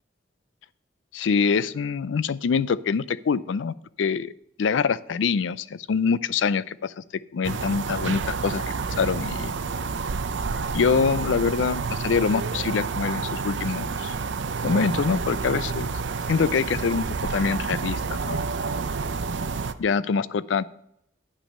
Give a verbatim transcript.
Sí, es un, un sentimiento que no te culpo, ¿no? Porque le agarras cariño, o sea, son muchos años que pasaste con él, tantas bonitas cosas que pasaron y yo, la verdad, pasaría lo más posible con él en sus últimos momentos, ¿no? Porque a veces siento que hay que ser un poco también realistas, ¿no? Ya tu mascota